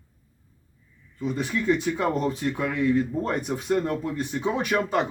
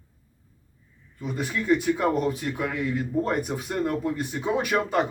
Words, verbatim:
Слухайте, скільки цікавого в цій Кореї відбувається, все не оповісти. Коротше, я вам так